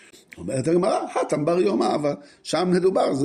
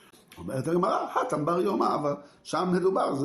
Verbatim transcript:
אומרת הגמרא, התם בר יומא, אבל שם מדובר,